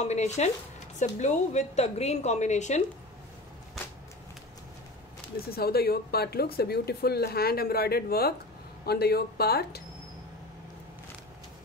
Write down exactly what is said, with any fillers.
combination. It's a blue with a green combination. This is how the yoke part looks. A beautiful hand embroidered work on the yoke part.